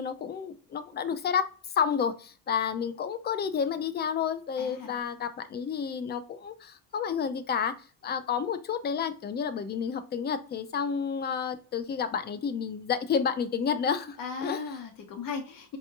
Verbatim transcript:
nó cũng nó cũng đã được set up xong rồi và mình cũng cứ đi thế mà đi theo thôi. Về À. và gặp bạn ấy thì nó cũng không ảnh hưởng gì cả. À, có một chút đấy là, kiểu như là, bởi vì mình học tiếng Nhật, thế xong, ơ, từ khi gặp bạn ấy thì mình dạy thêm bạn ấy tiếng Nhật nữa. À, thì cũng hay.